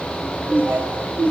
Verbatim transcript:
(no speech)